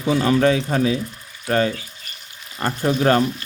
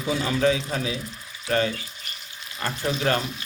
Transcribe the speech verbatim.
এখন আমরা এখানে প্রায় আটশো গ্রাম